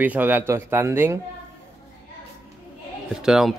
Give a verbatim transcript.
piso de alto standing. Esto era un